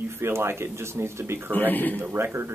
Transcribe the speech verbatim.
you feel like it just needs to be corrected in the record?